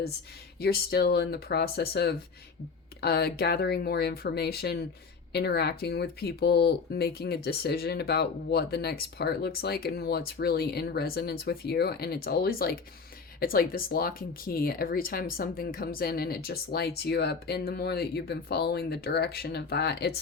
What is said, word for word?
because you're still in the process of uh, gathering more information, interacting with people, making a decision about what the next part looks like and what's really in resonance with you. And it's always like, it's like this lock and key. Every time something comes in and it just lights you up, and the more that you've been following the direction of that, it's